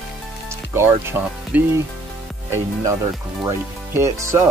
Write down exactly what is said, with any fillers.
Garchomp V, another great hit. So